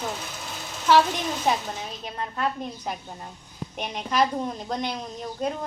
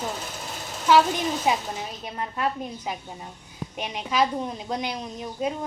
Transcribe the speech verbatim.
તો ફાફડીનું શાક બનાવ્યું કે મારે ફાફડીનું શાક બનાવું તેને ખાધું ને બનાવ્યું ને એવું કર્યું